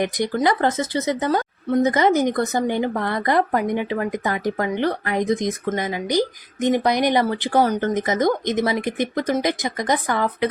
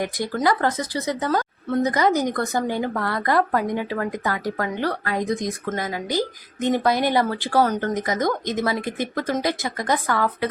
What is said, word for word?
Late చేయకుండా process చూసేద్దామా. ముందుగా దీనికోసం నేను బాగా పండినటువంటి తాటి పండ్లు ఐదు తీసుకున్నానండి. దీనిపైన ఇలా ముచ్చుక ఉంటుంది కదా, ఇది మనకి తిప్పుతుంటే చక్కగా సాఫ్ట్గా